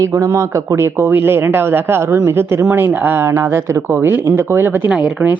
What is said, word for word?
குணமாக்கக்கூடிய கோவிலில் இரண்டாவதாக அருள்மிகு திருமலைநாதர் திருக்கோவில். இந்த கோவிலை பற்றி நான் ஏற்கனவே